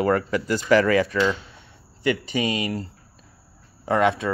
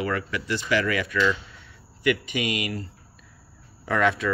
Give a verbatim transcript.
work, but this battery after fifteen or after